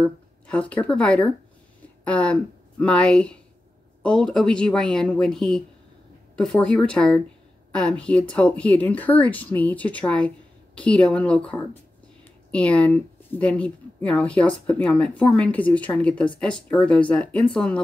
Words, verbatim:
healthcare provider. Um, my old O B G Y N, when he, before he retired, um, he had told, he had encouraged me to try keto and low carb. And then he, you know, he also put me on metformin because he was trying to get those, or those uh, insulin levels